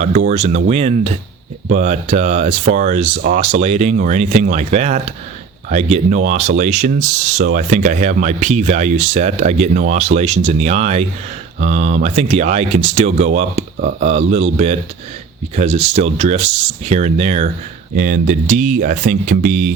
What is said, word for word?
outdoors in the wind, but uh, as far as oscillating or anything like that, I get no oscillations. So I think I have my p-value set. I get no oscillations in the eye. Um, I think the eye can still go up a, a little bit because it still drifts here and there. And the D, I think, can be